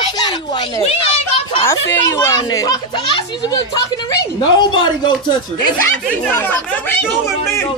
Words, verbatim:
feel you on that. We ain't gonna talk I feel you on that. Talking to us, you should be talking to Rini. Nobody go touch her. Exactly. Nothing to do with me.